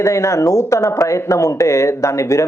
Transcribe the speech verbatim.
ఏదైనా నూతన ప్రయత్నం ఉంటే దాన్ని విరమ